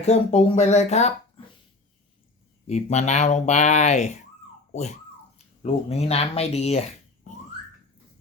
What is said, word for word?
เครื่องปรุงไปเลยครับบีบมะนาวลงไปอุ้ยลูกนี้น้ำไม่ดี